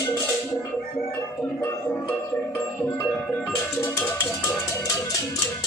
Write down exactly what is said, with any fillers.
(no speech)